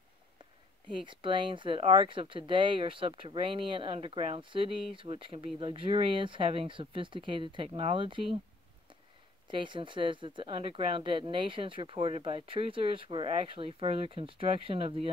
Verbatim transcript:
He explains that arcs of today are subterranean underground cities, which can be luxurious, having sophisticated technology. Jason says that the underground detonations reported by truthers were actually further construction of the